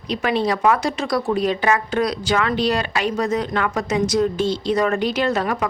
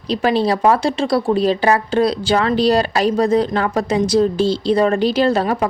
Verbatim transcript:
இப்போ நீங்கள் பார்த்துட்ருக்கக்கூடிய tractor John dear ஐம்பது நாற்பத்தஞ்சு டி இதோட டீட்டெயில் தாங்க பார்க்க